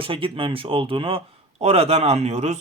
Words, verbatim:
boşa gitmemiş olduğunu oradan anlıyoruz.